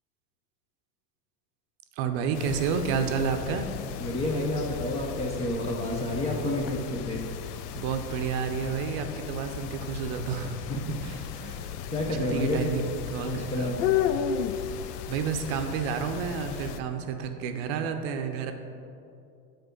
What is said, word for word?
और भाई कैसे हो, क्या हाल चाल है आपका? बढ़िया भाई। आप बताओ, आप कैसे हो? आवाज़ आ रही है आपको मेरी अच्छे से? बहुत बढ़िया आ रही है भाई, आपकी तो बात सुन के खुश हो जाता हूँ। क्या कर रहे छुट्टी हो के भाई टाइम अभी? पे कॉल कर रहे हो? अच्छा। भाई बस काम पे जा रहा हूँ मैं, और फिर काम से थक के घर आ जाते हैं। घर